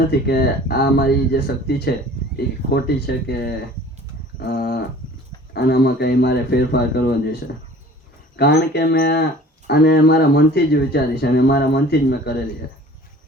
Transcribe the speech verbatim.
નથી કે આ મારી જે શક્તિ છે એ ખોટી છે કે આનામાં કંઈ મારે ફેરફાર કરવો જોઈશે, કારણ કે મેં આને મારા મનથી જ વિચારી છે અને મારા મનથી જ મેં કરેલી છે.